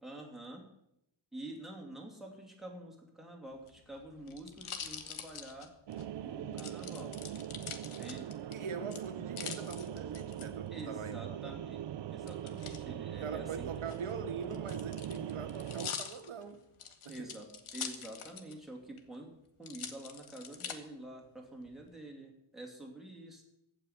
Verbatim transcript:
Aham. E não, não só criticavam música do carnaval, criticavam os músicos que iam trabalhar no carnaval. Entende? E é uma fonte de renda para muita gente, né? Exatamente. Exatamente. Ele, o cara é pode assim, tocar violino, mas ele tem que ir lá tocar um pagodão. Exa exatamente. É o que põe comida lá na casa dele, lá para a família dele. É sobre isso.